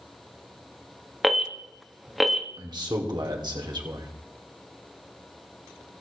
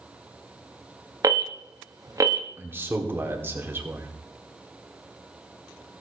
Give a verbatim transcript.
"I'm so glad," said his wife.